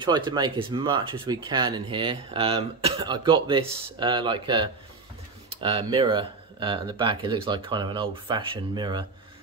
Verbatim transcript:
Tried to make as much as we can in here. Um, I got this uh, like a, a mirror uh, in the back. It looks like kind of an old-fashioned mirror.